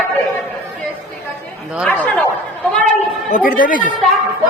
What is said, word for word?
ধর ওকে দেবে